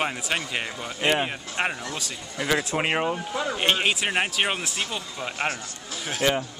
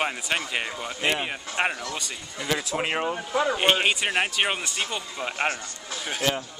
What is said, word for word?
in the ten K, but maybe yeah. a, I don't know. We'll see. Maybe like a twenty-year-old, eighteen or nineteen-year-old in the steeple, but I don't know. Yeah.